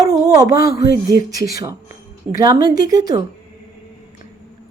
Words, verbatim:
আর ও অবাক হয়ে দেখছে সব। গ্রামের দিকে তো